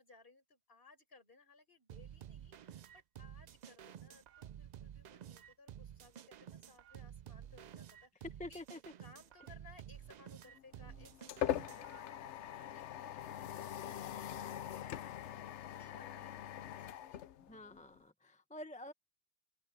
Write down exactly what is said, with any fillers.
जा रही हूँ तो आज कर देना, हालाँकि डेली नहीं बट आज कर देना, तो बिल्कुल भी मन नहीं होता था और गुस्सा भी कहते हैं ना सातवें आसमान पे हो जाता था कि काम तो करना है, एक सामान उधर फेंका, एक सामान उधर हाँ, और